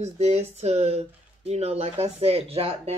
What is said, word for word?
use this to, you know, like I said, jot down